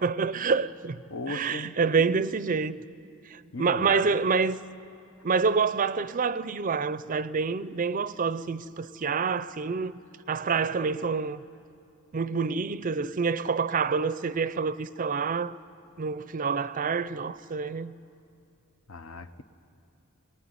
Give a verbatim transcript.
Poxa, É bem desse jeito. Ma- Mas, então. eu- mas, mas eu gosto bastante lá do Rio, lá. É uma cidade bem, bem gostosa, assim, de se passear, assim. As praias também são muito bonitas, assim. A de Copacabana, você vê aquela vista lá no final da tarde. Nossa, é... Ah,